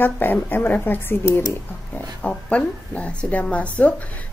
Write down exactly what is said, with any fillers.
P M M refleksi diri. Oke, open. Nah, sudah masuk.